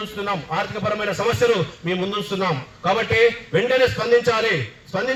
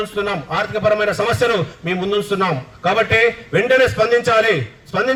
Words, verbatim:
ఆర్థిక పరమైన సమస్యలు మేము ముందుస్తున్నాం కాబట్టి వెంటనే స్పందించాలి. స్పందించాలి